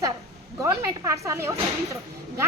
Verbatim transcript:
Government పాఠశాల ఎవరు చదివించరు.